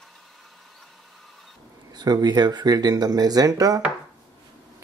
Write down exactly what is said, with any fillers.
So we have filled in the magenta.